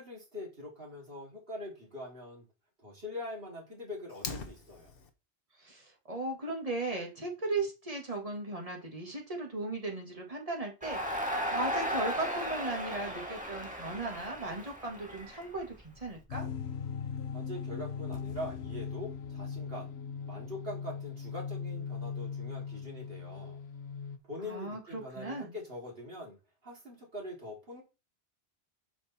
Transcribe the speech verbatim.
체크리스트에 기록하면서 효과를 비교하면 더 신뢰할 만한 피드백을 얻을 수 있어요. 어, 그런데 체크리스트에 적은 변화들이 실제로 도움이 되는지를 판단할 때 과제 결과뿐만 아니라 느꼈던 변화나 만족감도 좀 참고해도 괜찮을까? 과제 결과뿐 아니라 이해도, 자신감, 만족감 같은 주관적인 변화도 중요한 기준이 돼요. 본인이 아, 느낀 변화를 그렇구나. 함께 적어두면 학습 효과를 더